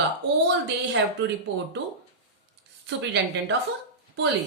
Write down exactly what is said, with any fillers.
all they have to report to Superintendent of Police.